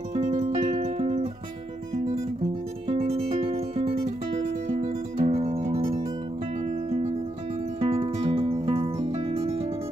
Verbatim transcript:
(no speech)